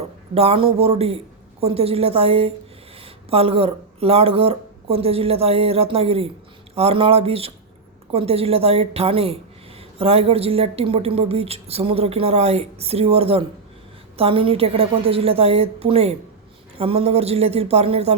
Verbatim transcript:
डहाणू बोर्डी कोणत्या जिल्ह्यात आहे? पालघर. लाडघर कोणत्या जिल्ह्यात आहे? रत्नागिरी. अर्नाळा बीच कोणत्या जिल्ह्यात आहे? ठाणे. रायगड जिल्ह्यात टिंबटिंब बीच समुद्रकिनारा आहे. श्रीवर्धन. ताम्हिणी टेकड्या कोणत्या जिल्ह्यात आहेत? पुणे. अहमदनगर जिल्ह्यातील पारनेर तालुक्यात